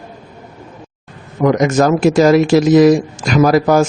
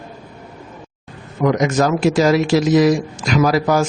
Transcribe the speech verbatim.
और एग्ज़ाम की तैयारी के लिए हमारे पास